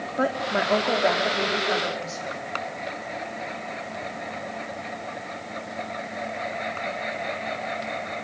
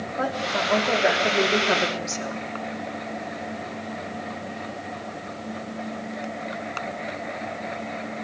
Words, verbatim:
But my uncle rapidly recovered himself.